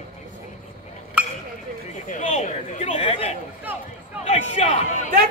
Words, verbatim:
Go! Get over that! Nice shot! That's